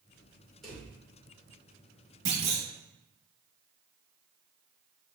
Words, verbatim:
(no speech)